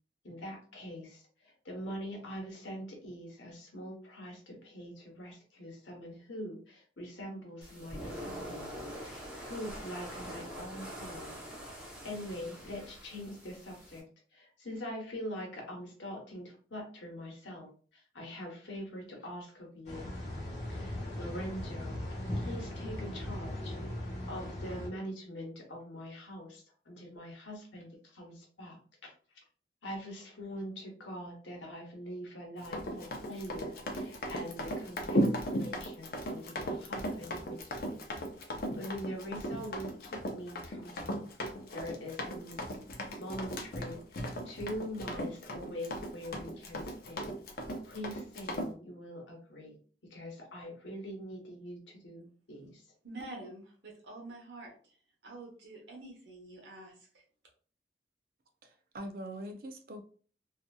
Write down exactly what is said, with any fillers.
In that case, the money I will send is a small price to pay to rescue someone who resembles myself, who's like my own father. Anyway, let's change the subject. Since I feel like I'm starting to flatter myself, I have a favor to ask of you. Lorenzo, please take charge of the management of my house until my husband comes back. I've sworn to God that I've lived a life of plenty and contemplation until my husband comes back. But in the result will keep me company. There is a monastery two miles away where we can stay. Please say you will agree, because I really need you to do this. Madam, with all my heart, I will do anything you ask. I've already spoke,